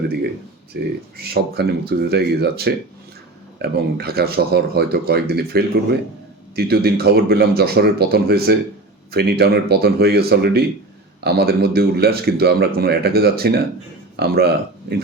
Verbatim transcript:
এদিকে যে সবখানে মুক্তিযোদ্ধা এগিয়ে যাচ্ছে এবং ঢাকা শহর হয়তো কয়েকদিনই ফেল করবে। তৃতীয় দিন খবর পেলাম যশোরের পতন হয়েছে, ফেনী টাউনের পতন হয়ে গেছে অলরেডি। আমাদের মধ্যে উল্লাস, কিন্তু আমরা কোনো অ্যাটাকে যাচ্ছি না। আমরা